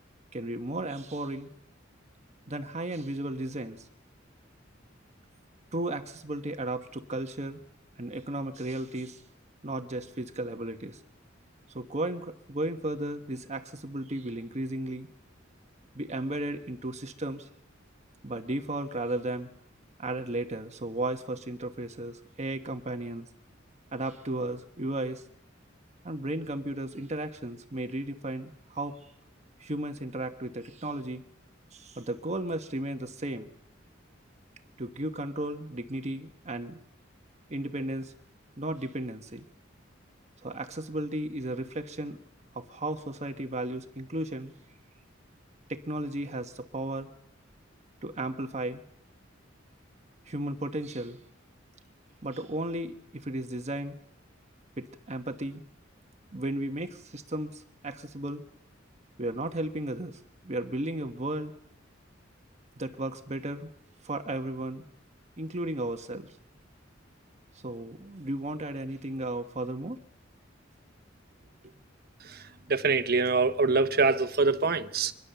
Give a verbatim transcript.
can be more empowering than high-end visual designs. True accessibility adapts to culture and economic realities, not just physical abilities. So going going further, this accessibility will increasingly be embedded into systems by default rather than added later. So voice first interfaces, A I companions, adapters, U Is, and brain computers interactions may redefine how humans interact with the technology, but the goal must remain the same to give control, dignity, and independence, not dependency. So, accessibility is a reflection of how society values inclusion. Technology has the power to amplify human potential, but only if it is designed with empathy. When we make systems accessible, we are not helping others, we are building a world that works better for everyone, including ourselves. So, do you want to add anything uh, furthermore? Definitely, you know, I would love to add the further points.